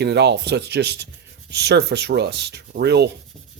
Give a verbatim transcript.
it off. So it's just surface rust, real